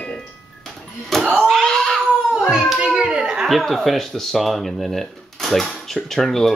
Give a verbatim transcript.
Oh, he figured it out. You have to finish the song and then it like tr turn the little